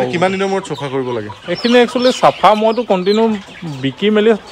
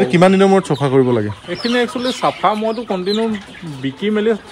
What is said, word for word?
কিমান দিনৰ মূৰত চাফা কৰিব লাগে? এইখিনি একচুৱেলি চাফা মইতো কণ্টিনিউ বিকি মেলি